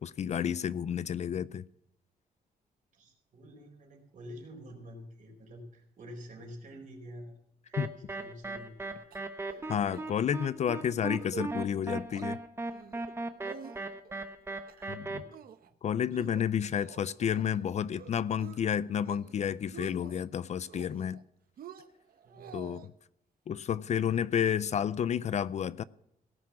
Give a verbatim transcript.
उसकी गाड़ी से घूमने चले गए थे। स्कूल नहीं, मैंने कॉलेज में बहुत बंक किए, मतलब पूरे सेमेस्टर नहीं गया, स्कूल से भी नहीं। हाँ, कॉलेज में तो आके सारी कसर पूरी हो जाती है। कॉलेज में मैंने भी शायद फर्स्ट ईयर में बहुत इतना बंक किया, इतना बंक किया है कि फेल हो गया था फर्स्ट ईयर में। तो उस वक्त फेल होने पे साल तो नहीं खराब हुआ था,